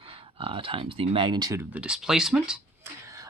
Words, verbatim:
uh, times the magnitude of the displacement.